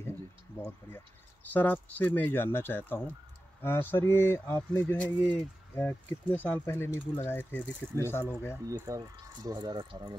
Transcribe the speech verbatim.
है जी। बहुत बढ़िया सर, आपसे मैं जानना चाहता हूँ सर, ये आपने जो है ये आ, कितने साल पहले नींबू लगाए थे, अभी कितने साल हो गया? ये सर दो हज़ार अठारह में